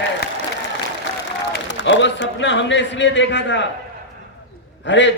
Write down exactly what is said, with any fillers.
और वो सपना हमने इसलिए देखा था, अरे